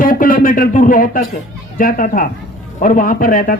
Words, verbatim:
सौ किलोमीटर दूर रोहतक जाता था और वहां पर रहता था।